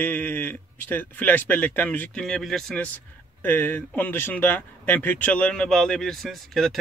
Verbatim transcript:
Ee, işte flash bellekten müzik dinleyebilirsiniz. Ee, onun dışında M P üç çalarını bağlayabilirsiniz ya da